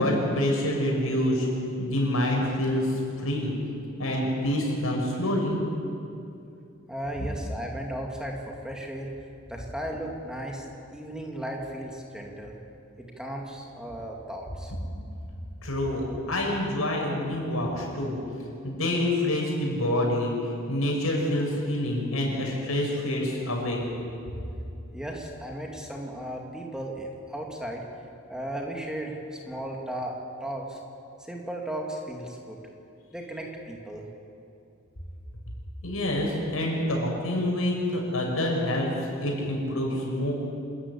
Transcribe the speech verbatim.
but pressure reduced, the mind feels free and peace comes slowly. Uh, yes, I went outside for fresh air. The sky looked nice. Evening light feels gentle. It calms uh, thoughts. True, I enjoy evening walks too. They refresh the body, nature feels healing, and stress fades away. Yes, I met some uh, people i- outside. Uh, we shared small ta- talks. Simple talks feels good. They connect people. Yes, and talking with other helps it improves mood.